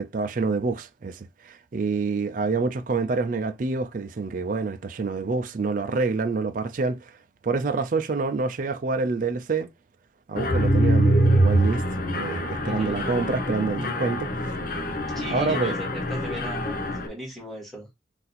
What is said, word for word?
estaba lleno de bugs ese. Y había muchos comentarios negativos que dicen que, bueno, está lleno de bugs, no lo arreglan, no lo parchean. Por esa razón yo no, no llegué a jugar el D L C, aunque lo tenía en mi whitelist, eh, esperando la compra, esperando el descuento. Sí, Ahora, pues, después de verano. Es buenísimo eso.